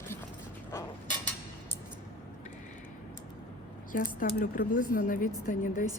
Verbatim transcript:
Я ставлю приблизно на відстані десь